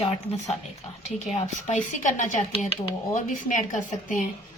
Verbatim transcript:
चाट मसाले का। ठीक है, आप स्पाइसी करना चाहते हैं तो और भी इसमें ऐड कर सकते हैं।